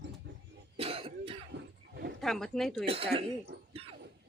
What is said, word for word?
थांबत नाही तो एक जागी.